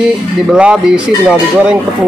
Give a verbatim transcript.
Dibelah, diisi, tinggal digoreng.